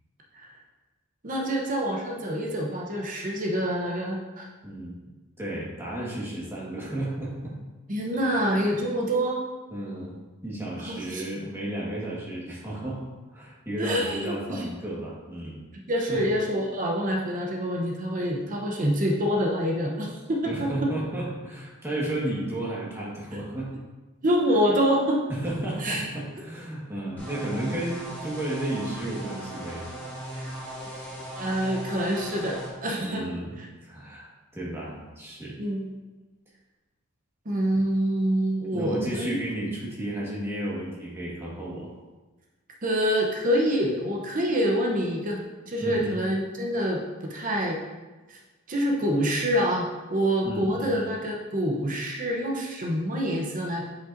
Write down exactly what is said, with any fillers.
那就再往上走一走吧，就十几个那个。嗯，对，答案是十三个。天呐，有这么多！嗯，一小好时每两个小时就要一个多小时就要放一个吧。嗯，要是要是我老公来回答这个问题，他会他会选最多的那一个。他就说你多还是他多？就我多。嗯，那可能跟中国人的饮食有关系呗。呃，可能是的。嗯，对吧？是。嗯嗯，那我继我可以续给你出题，还是你也有问题可以考考我？可可以，我可以问你一个，就是可嗯能真的不太，就是股市啊，我国的嗯嗯。那个股市用什么颜色来